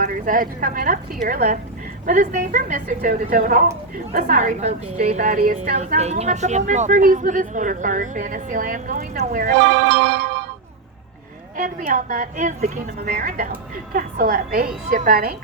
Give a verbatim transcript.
Water's Edge coming up to your left. With his name from Mister Toe to Toad Hall. The sorry folks, J Thaddeus Toad's not home at the moment, for he's with his motor car in Fantasyland going nowhere. And beyond that is the Kingdom of Arendelle. Castle at Bay, ship at anchor.